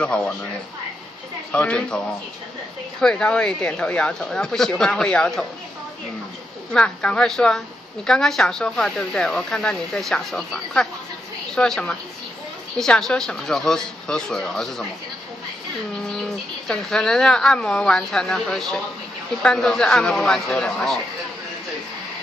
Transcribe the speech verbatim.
就好玩了呢。他会点头哦。会，他会点头摇头，他不喜欢会摇头。嗯。那赶快说，你刚刚想说话对不对？我看到你在想说话，快说什么？你想说什么？你想喝喝水啊，还是什么？嗯，等可能要按摩完才能喝水，一般都是按摩完才能喝水。